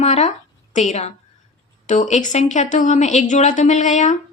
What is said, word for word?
हमारा तेरह। तो एक संख्या तो हमें एक जोड़ा तो मिल गया,